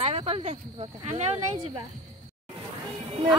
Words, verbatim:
ଆମେ ପଳେଇ ଆମେ ଆଉ ନାଇଁ ଯିବା।